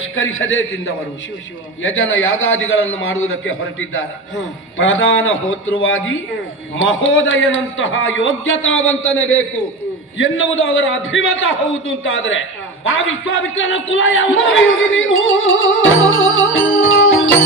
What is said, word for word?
ನಿಷ್ಕರಿಸದೇ ತಿಂದವರು ಯಜನ ಯಾಗಾದಿಗಳನ್ನು ಮಾಡುವುದಕ್ಕೆ ಹೊರಟಿದ್ದಾರೆ. ಪ್ರಧಾನ ಹೋತೃವಾಗಿ ಮಹೋದಯನಂತಹ ಯೋಗ್ಯತಾವಂತನೇ ಬೇಕು ಎನ್ನುವುದು ಅವರ ಅಭಿಮತ. ಹೌದು ಅಂತಾದ್ರೆ ಆ ವಿಶ್ವಾಮಿತ್ರನ ಕುಲ ಯಾವುದು?